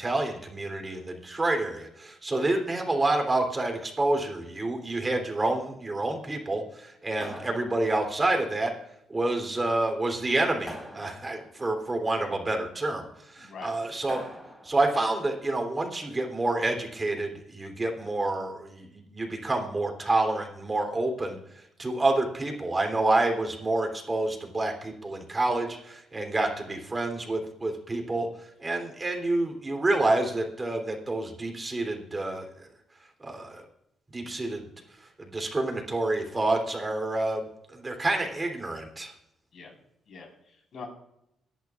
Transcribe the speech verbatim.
Italian community in the Detroit area. So they didn't have a lot of outside exposure. You you had your own your own people, and everybody outside of that was uh, was the enemy, uh, for for want of a better term. Right. Uh, so so I found that, you know, once you get more educated, you get more, you become more tolerant and more open to other people. I know I was more exposed to black people in college and got to be friends with, with people, and and you you realize that uh, that those deep-seated uh, uh, deep-seated discriminatory thoughts are uh, they're kind of ignorant. Yeah, yeah. Now,